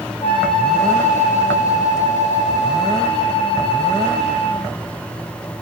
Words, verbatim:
(no speech)